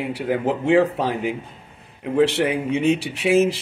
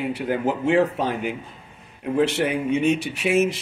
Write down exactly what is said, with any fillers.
to them what we're finding, and we're saying you need to change